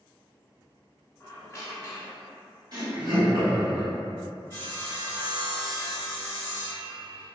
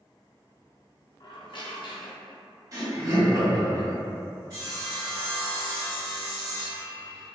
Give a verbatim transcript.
(no speech)